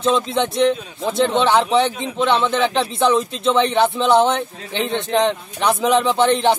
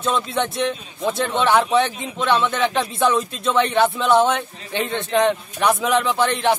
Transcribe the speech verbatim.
চল অফিস আছে পচেরগড়। আর কয়েকদিন পরে আমাদের একটা বিশাল ঐতিহ্যবাহী রাসমেলা হয়। এই রাসমেলার ব্যাপারে এই